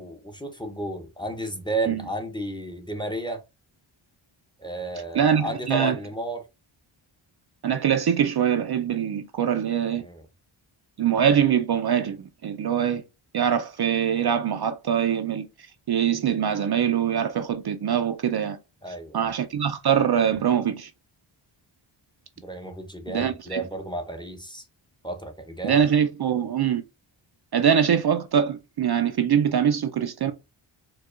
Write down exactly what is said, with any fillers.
وشوط في الجول. عندي زيدان، مم. عندي دي ماريا، لا آه انا عندي طبعا انا نيمار. انا كلاسيكي شويه، بحب الكره اللي هي ايه، مم. المهاجم يبقى مهاجم اللي هو ايه، يعرف إيه، يلعب محطه، يعمل يسند مع زمايله، يعرف ياخد بدماغه كده يعني. ايوه. انا عشان كده اختار ابراهيموفيتش. ابراهيموفيتش ده انا جامد، لعب شايف برضه مع باريس فترة، كان ده انا جامد. شايفه امم ده انا شايفه اكتر يعني في الجيل بتاع ميسي وكريستيانو.